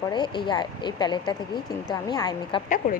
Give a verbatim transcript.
পরে এই এই প্যালেটটা থেকেই কিন্তু আমি আই মেকআপটা করে